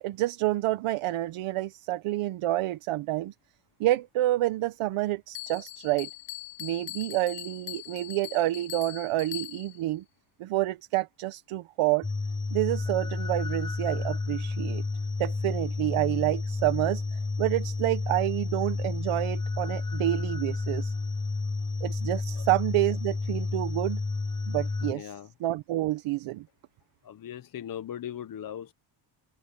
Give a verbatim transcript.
It just drains out my energy, and I certainly enjoy it sometimes. Yet uh, when the summer hits just right, maybe early, maybe at early dawn or early evening, before it's get just too hot, there's a certain vibrancy I appreciate. Definitely, I like summers, but it's like I don't enjoy it on a daily basis. It's just some days that feel too good, but Yeah, yes, not the whole season. obviously nobody would love.